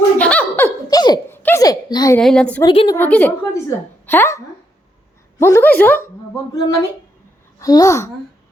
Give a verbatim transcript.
কিসে কিসে লাই লাই লান্তিস পরে গিয়ে নিকো কিসে হ্যাঁ বন্ধ কইছো বন্ধ করলাম না আমি আল্লাহ